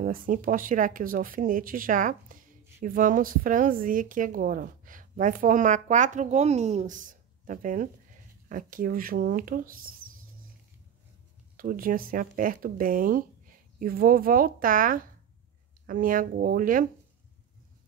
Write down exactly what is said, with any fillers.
Assim, posso tirar aqui os alfinetes já. E vamos franzir aqui agora, ó. Vai formar quatro gominhos, tá vendo? Aqui eu junto, tudinho assim, aperto bem. E vou voltar a minha agulha